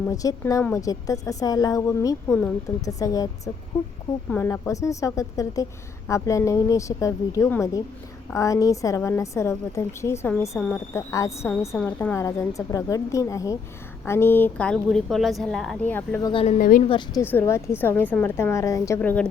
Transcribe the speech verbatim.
मजेत ना मजेतच असायला हवं. मी पूनम तुमचं सगळ्यांचं खूप खूप मनापासून स्वागत करते आपल्या नवीन एका व्हिडिओमध्ये. आणि सर्वांना सर्वप्रथम श्री स्वामी समर्थ. आज स्वामी समर्थ महाराजांचा प्रगट दिन आहे आणि काल गुढीपाडवा झाला आणि आपलं बघा ना नवीन वर्षाची सुरुवात ही स्वामी समर्थ महाराजांच्या प्रगट